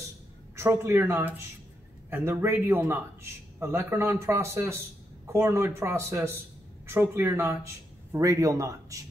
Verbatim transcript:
trochlear notch, and the radial notch. Olecranon process, coronoid process, trochlear notch, radial notch.